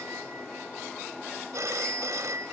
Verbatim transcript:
(no speech)